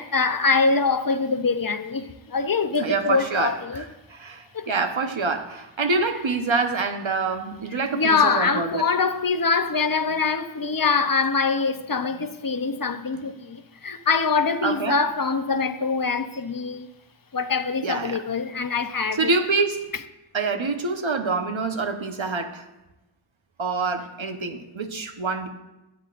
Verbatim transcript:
Uh, I'll offer you the biryani. Okay, Yeah, with for more sure. toppings. Yeah, for sure. And do you like pizzas and um, did you like a pizza Yeah, or a I'm burger? fond of pizzas. Whenever I'm free, uh, uh, my stomach is feeling something to eat. I order Okay. pizza from Zomato and Swiggy, whatever is Yeah, yeah. available, and I had So do it. you please, uh, yeah, do you choose a Domino's or a Pizza Hut or anything? Which one